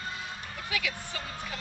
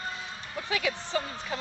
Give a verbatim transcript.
Looks like it's something's coming.